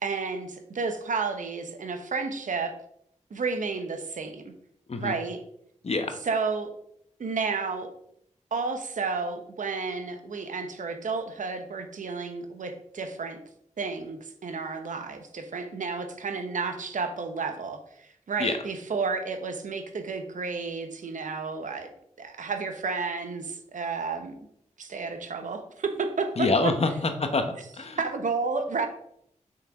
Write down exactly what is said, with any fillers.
And those qualities in a friendship remain the same, hmm right? Yeah. So now, also, when we enter adulthood, we're dealing with different things in our lives, different. Now it's kind of notched up a level, right? Yeah. Before it was make the good grades, you know, uh, have your friends, um, stay out of trouble, Yep. have a goal, right?